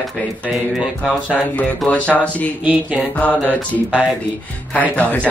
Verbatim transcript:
飞飞越靠山，越过小溪，一天跑了几百里，开到家。